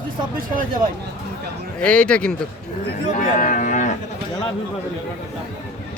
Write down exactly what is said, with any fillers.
এইটা কিন্তু